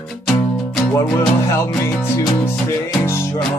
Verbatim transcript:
What will help me to stay strong?